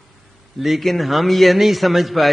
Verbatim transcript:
लेकिन हम यह नहीं समझ पाए